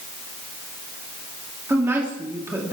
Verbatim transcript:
How nicely you put that.